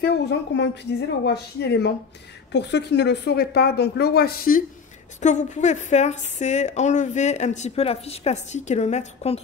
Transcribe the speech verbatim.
aux gens comment utiliser le washi élément. Pour ceux qui ne le sauraient pas, donc le washi, ce que vous pouvez faire, c'est enlever un petit peu la fiche plastique et le mettre contre